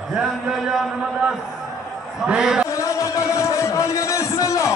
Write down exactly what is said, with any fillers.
Jaya Jaya Namadas. Bismillah.